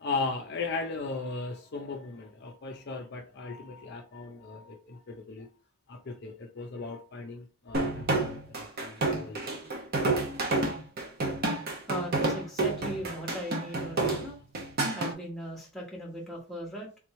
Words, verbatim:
Uh, I had a somber moment uh, for sure, but ultimately I found uh, it incredibly uplifting. It was about finding uh, empathy, uh, and Uh, that's exactly what I need right now. I've been uh, stuck in a bit of a rut,